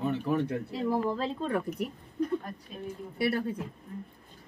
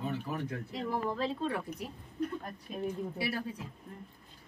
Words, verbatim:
कौन कौन चलछि ए मो मोबाइल को रखि छी अच्छा वीडियो के रखि छी